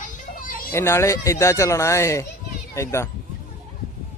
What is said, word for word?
ਇਹ ਨਾਲੇ ਇਦਾਂ ਚੱਲਣਾ ਇਹ ਇਦਾਂ